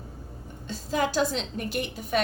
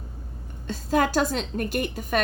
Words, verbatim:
that doesn't negate the fact